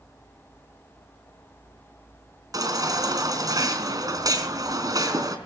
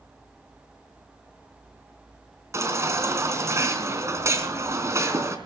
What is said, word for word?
(no speech)